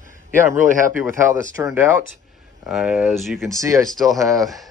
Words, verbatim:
yeah, I'm really happy with how this turned out. Uh, as you can see, I still have